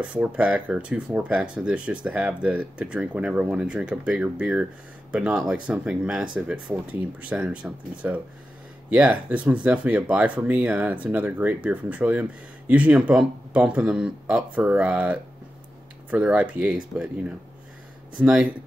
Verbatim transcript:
a four pack or two four packs of this just to have the to drink whenever I want to drink a bigger beer, but not like something massive at fourteen percent or something. So yeah, this one's definitely a buy for me. Uh, it's another great beer from Trillium. Usually I'm bump, bumping them up for uh, for their I P As, but you know, it's nice.